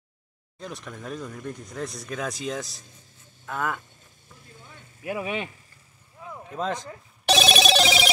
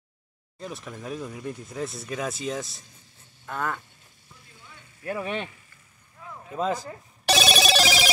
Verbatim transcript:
Los calendarios dos mil veintitrés es gracias a... ¿Vieron qué? ¿Qué más?